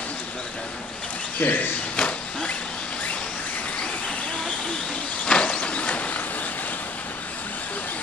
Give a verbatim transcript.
Che?